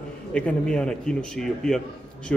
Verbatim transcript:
Έκανε μια ανακοίνωση η οποία